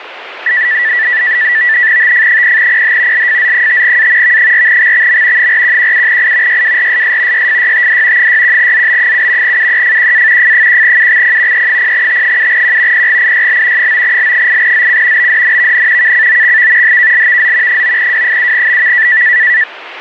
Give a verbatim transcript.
(no speech)